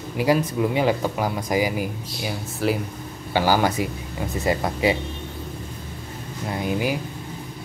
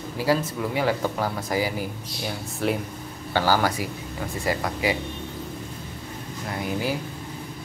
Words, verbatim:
Ini kan sebelumnya laptop lama saya nih, yang slim, bukan lama sih, yang masih saya pakai. Nah ini